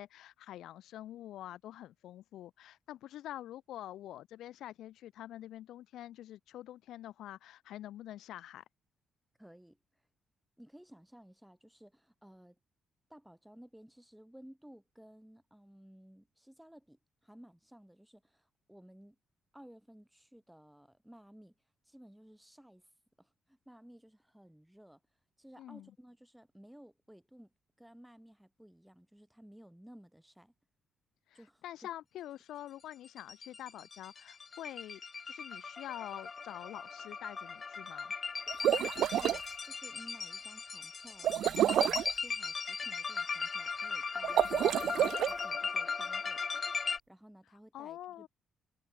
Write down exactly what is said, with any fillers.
海洋生物啊都很丰富。那不知道如果我这边夏天去，他们那边冬天就是秋冬天的话，还能不能下海？可以，你可以想象一下，就是呃，大堡礁那边其实温度跟嗯西加勒比还蛮像的，就是我们二月份去的迈阿密，基本就是晒死了。迈阿密就是很热。其实澳洲嗯。呢，就是没有纬度跟迈阿密还不一样，就是它没有那么的晒，就但很像譬如说，如果你想要去大堡礁，会就是你需要找老师带着你去吗？就是你买一张船票，然后你租好浮潜的这种船票，它有带就是浮潜这些装备，然后呢，他会带就是哦，